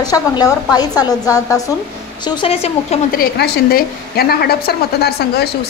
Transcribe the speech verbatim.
वर्षा बंगल्यावर पायी चालत जात असून शिवसेनेचे मुख्यमंत्री एकनाथ शिंदे यांना हडपसर मतदारसंघ शिवसेना